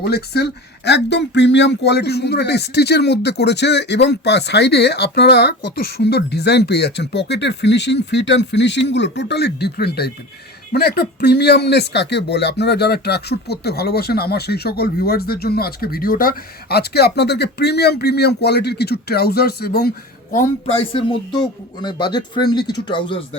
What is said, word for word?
Double XL একদম premium কোয়ালিটির সুন্দর একটা স্টিচের মধ্যে করেছে এবং সাইডে আপনারা কত সুন্দর ডিজাইন পেয়ে যাচ্ছেন। পকেটের finishing, fit and ফিনিশিংগুলো totally different টাইপের, মানে একটা প্রিমিয়ামনেস কাকে বলে। আপনারা যারা ট্র্যাকস্যুট পরতে ভালোবাসেন আমার সেই সকল ভিউয়ার্সদের জন্য আজকে ভিডিওটা। আজকে আপনাদেরকে প্রিমিয়াম প্রিমিয়াম কোয়ালিটির কিছু ট্রাউজার্স এবং কম প্রাইসের মধ্যেও মানে বাজেট ফ্রেন্ডলি কিছু ট্রাউজার্স দেয়।